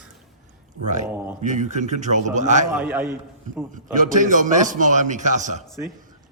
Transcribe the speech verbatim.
Right. Oh, you, you can control the so blood. I, I, I, Yo tengo mismo a mi casa. See?